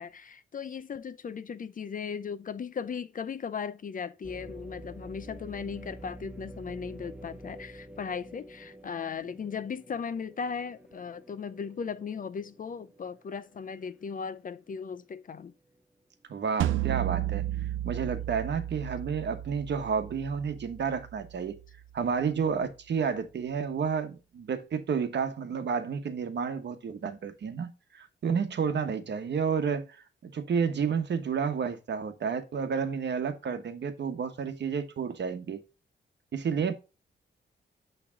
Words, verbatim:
तो ये सब जो छोटी-छोटी चीज़ें जो कभी-कभी, कभी-कभार की जाती है, मतलब हमेशा तो मैं नहीं कर पाती, उतना समय नहीं मिल पाता है पढ़ाई से। अ, लेकिन जब भी समय मिलता है अ, तो मैं बिल्कुल अपनी हॉबीज़ को प पूरा समय देती हूँ और करती हूँ उस पे काम। वाह क्या बात है। मुझे लगता है ना कि हमें अपनी जो हॉबी है उन्हें जिंदा रखना चाहिए। हमारी जो अच्छी आदतें हैं वह व्यक्तित्व विकास मतलब आदमी के निर्माण में बहुत योगदान करती है ना, तो उन्हें छोड़ना नहीं चाहिए। और चूंकि ये जीवन से जुड़ा हुआ हिस्सा होता है तो अगर हम इन्हें अलग कर देंगे तो बहुत सारी चीजें छूट जाएंगी। इसीलिए